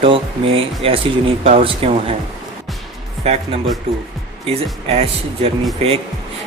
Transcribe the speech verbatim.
तो में ऐसी यूनिक पावर्स क्यों हैं? Fact number two, is ash journey fake?